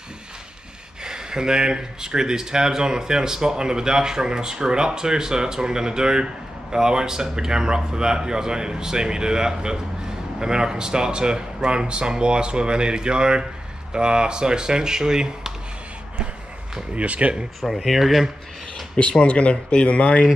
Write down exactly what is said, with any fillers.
And then screwed these tabs on, and I found a spot under the dash where I'm going to screw it up to, so that's what I'm going to do. Uh, I won't set the camera up for that, you guys don't need to see me do that, but and then I can start to run some wires to where they need to go. Uh, so essentially, you just get in front of here again. This one's going to be the main